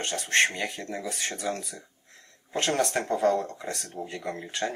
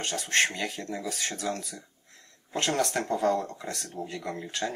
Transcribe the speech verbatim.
do czasu śmiech jednego z siedzących, po czym następowały okresy długiego milczenia,